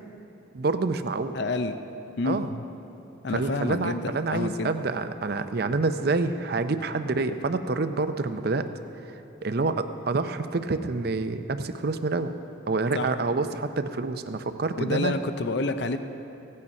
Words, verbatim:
برضه مش معقول. اقل. مم. اه. انا فال- فاهمك فاللي انا فاللي جدا، انا فاهمك عايز جدا. ابدا، انا يعني انا ازاي هجيب حد ليا؟ فانا اضطريت برضه لما بدات اللي هو أ- اضحي بفكره اني امسك فلوس من الاول، او أر- او صح. ابص حتى الفلوس. انا فكرت ان وده اللي انا انا كنت بقول لك عليه